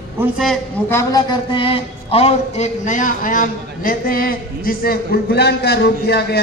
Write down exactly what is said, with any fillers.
उनसे मुकाबला करते हैं और एक नया आयाम लेते हैं जिसे गुलगुलान का रूप दिया गया।